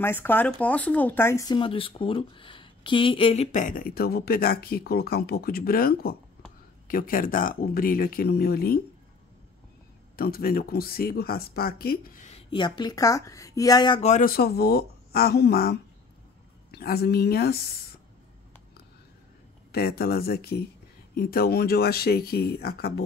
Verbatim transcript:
mais claro, eu posso voltar em cima do escuro que ele pega. Então, eu vou pegar aqui e colocar um pouco de branco, ó, que eu quero dar o brilho aqui no meu olhinho. Então, tá vendo? Eu consigo raspar aqui e aplicar. E aí, agora, eu só vou arrumar as minhas pétalas aqui. Então, onde eu achei que acabou